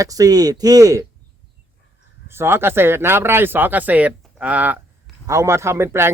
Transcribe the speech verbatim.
ท็กซี่ที่สอเกษตรนะไร่สอเกษตรอ่าเอามาทำเป็นแปลง